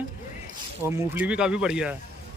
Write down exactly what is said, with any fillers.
और मूंगफली भी काफ़ी बढ़िया है।